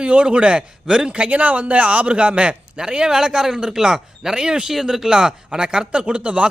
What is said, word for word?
கூட வெறும் கையனா வந்த ஆபிரகாம் நிறைய வேலைக்காரர்கள் இருந்திருக்கலாம், நிறைய விஷயம் இருந்திருக்கலாம். ஆனால் கர்த்தர் கொடுத்த வாக்கு